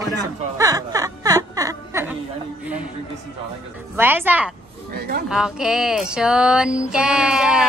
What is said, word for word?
Where's that? Okay, Shun Ke.